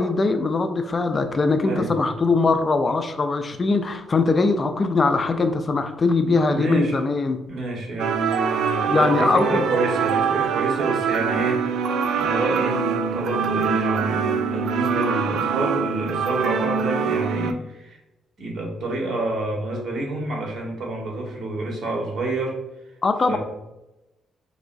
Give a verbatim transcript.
يتضايق من رد فعلك لانك انت ماشي سمحت له مره وعشرة وعشرين، فانت جاي تعاقبني على حاجه انت سمحت لي بيها ليه من ماشي زمان؟ ماشي يعني يعني دي فكرة أو كويسة، دي فكرة كويسة، بس يعني إيه، أنا رأيي إن أنت برضه إيه يعني بالنسبة للأطفال الصبر على الحوار ده يعني إيه يبقى بطريقة مناسبة ليهم، علشان طبعا ده طفل ويبقى لسه صغير. اه ف طبعا.